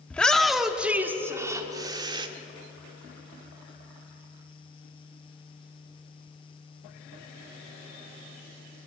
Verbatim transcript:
Oh, jeez!